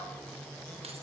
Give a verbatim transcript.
(no speech)